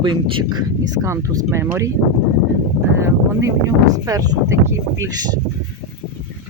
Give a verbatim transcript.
любимчик Miscanthus Memory. Вони у нього спершу такі більш